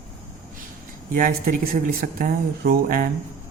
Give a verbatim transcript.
या इस तरीके से भी लिख सकते हैं रो एम